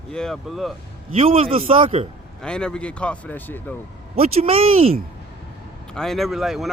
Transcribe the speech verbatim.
Yeah, but look. You was the sucker. I ain't never get caught for that shit though. What you mean? I ain't never like when I